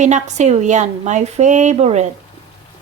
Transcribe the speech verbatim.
Pinaksiw yan. My favorite.